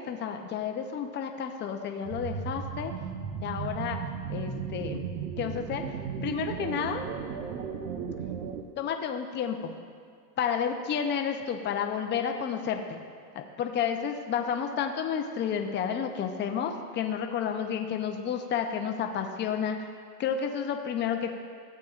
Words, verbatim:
pensaba, ya eres un fracaso, o sea, ya lo dejaste y ahora, este, ¿qué vas a hacer? Primero que nada, tómate un tiempo para ver quién eres tú, para volver a conocerte. Ah, porque a veces basamos tanto nuestra identidad en lo que hacemos que no recordamos bien qué nos gusta, qué nos apasiona. Creo que eso es lo primero que